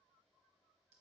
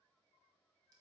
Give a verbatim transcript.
(no speech)